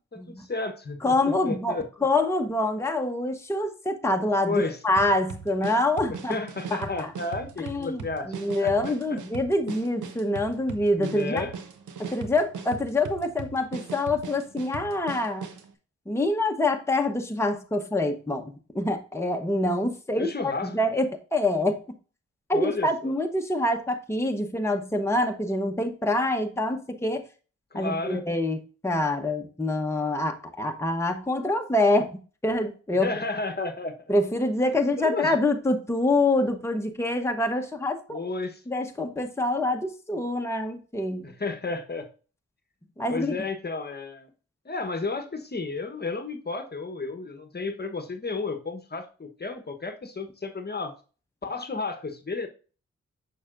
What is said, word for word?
Tá tudo certo. Como, bo- como bom gaúcho, você tá do lado do Pois. churrasco, não? O que que você acha? Não duvido disso, não duvido. Outro dia, Né? outro dia, outro dia eu conversei com uma pessoa, ela falou assim: Ah, Minas é a terra do churrasco. Eu falei: Bom, é, não Do sei churrasco? fazer. É. A gente Olha faz só. muito churrasco aqui de final de semana, porque a gente não tem praia e tal, não sei o quê. Mas eu Claro. falei, cara, não, há, há- há controvérsia. Eu prefiro dizer que a gente já Não, mas traduziu tudo, pão de queijo, agora o churrasco pois. deixa com o pessoal lá do sul, né? Enfim. Mas Pois me é, então, é é, mas eu acho que assim, eu eu não me importo, eu eu eu não tenho preconceito nenhum, eu como churrasco com qualquer um, qualquer pessoa que disser pra mim: "Ó, faço churrasco", eu disse: "Beleza".